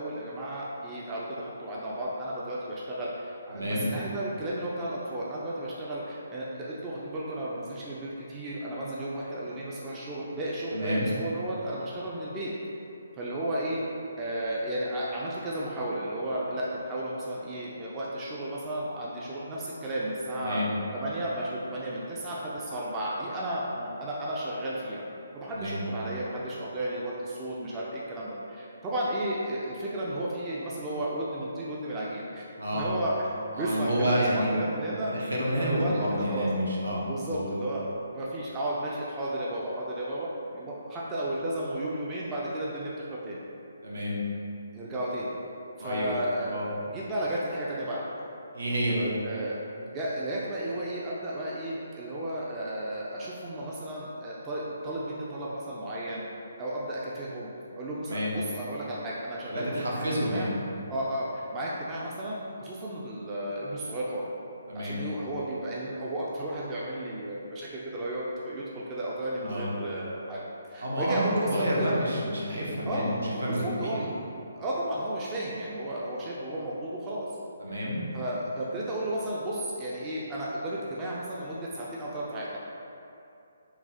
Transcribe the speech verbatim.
الأول يا جماعة إيه تعالوا كده حطّوا وقعدنا مع بعض، أنا ب دلوقتي باشتغل بس تمام. أنهي بقى بالكلام اللي هو بتاع الأطفال، أنا دلوقتي باشتغل آآ ل أنتم واخدين بالكم أنا ما بانزلش من البيت كتير، أنا بانزل يوم واحد أو يومين بس باروح الشغل، باقي الشغل باقي تمام. الأسبوع دوّة أنا باشتغل من البيت، فاللي هو إيه آآ يعني ع عملت كذا محاولة، اللي هو لأ طب حاولوا مثلًا إيه وقت الشغل مثلًا عندي شغل نفس الكلام من الساعة تمام. تمانية باشتغل تمانية من تسعة لحد الساعة أربعة دي أنا أنا أنا شغال فيها، فما حدش يدخل تمام. عليَّ، ما حدش يقاطعني، وطّي الصوت مش عارف إيه الكلام ده. طبعًا إيه آآ الفكرة إن هو في المثل اللي هو ودن من طين ودن من عجين، إن هو آه، آه، بيسمع هو الكلام يسمعه من هنا يعني لهنا دخّله من هنا وبعد ويخرّجه وقت من خلاص، هنا مش آه، بالضبط، اللي مضبوط. هو ما فيش أقعد ماشي حاضر يا بابا، حاضر يا بابا، ب حتى لو التزموا يوم يومين بعد كده الدنيا بتخرب تاني. تمام. يرجعوا تاني، ف أيوه، آه. جيت بقى لجأت لحاجة تانية بقى. إيه هي بقى؟ آآ ج لجأت بقى اللي هو إيه أبدأ بقى إيه اللي هو آآ أشوف هُم مثلًا آآ ط طالب مني طلب مثلًا معين أو أبدأ أكافئهم، أقول لهم مثلًا تمام. بُص أنا هاقول لك على حاجة، أنا شغال بت مثلًا معايا بتحفّزه اجتماع كده. آه، آه، معايا اجتماع مثلًا خصوصًا ال ابني الصغير خالص، عشان هو تمام. هو بيبقى ال هو أكتر واحد بيعمل لي مشاكل كده اللي هو يقعد يدخل كده يقاطعني من غير آه. حاجة، آه، ما هو فآجي أقول له عنده مثلًا موبايل كده كده مش مش هيفهم يعني، هو آه، مش هيفهم أنت بالضبط بتقول هو م إيه. آه طبعًا هو مش فاهم يعني هو هو شايف باباه موجود وخلاص. تمام. ف فابتديت أقول له مثلًا بُص يعني إيه أنا قدّامي اجتماع مثلًا لمدة ساعتين أو تلات ساعات.